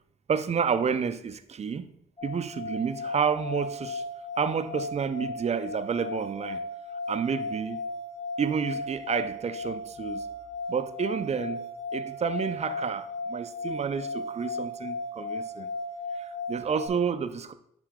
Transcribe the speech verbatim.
Personal awareness is key. People should limit how much soc- how much personal media is available online, and maybe even use A I detection tools. But even then, a determined hacker might still manage to create something convincing. There's also the